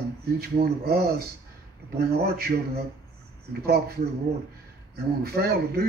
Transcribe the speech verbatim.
each one of us to bring our children up in the proper fear of the Lord. And when we fail to do